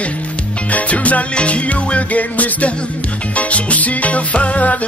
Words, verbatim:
Through knowledge you will gain wisdom, so seek the Father.